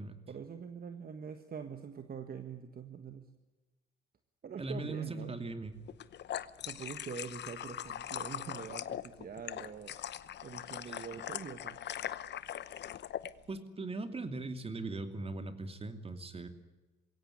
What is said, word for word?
Por eso que mira, a mí estaba más enfocado a gaming de todas maneras. Bueno, el M D no se enfoca al gaming. Tampoco es que vaya a usar, por ejemplo, inteligencia artificial o edición de video y eso. Pues planeo aprender edición de video con una buena P C, entonces